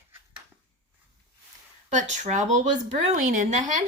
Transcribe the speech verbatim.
But trouble was brewing in the hen